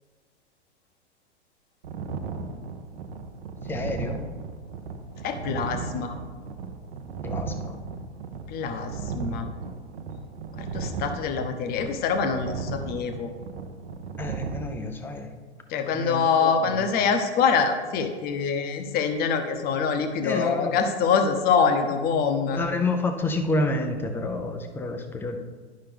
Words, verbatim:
Serio? È plasma. Plasma. Plasma. Quarto stato della materia. E questa roba non la sapevo. Eh, nemmeno io, sai. Cioè, quando, quando sei a scuola, sì, ti insegnano che sono liquido Eh, gastoso, solido, bomba. l'avremmo fatto sicuramente, però sicuro alle superiori.